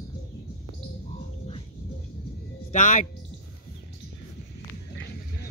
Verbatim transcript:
Start.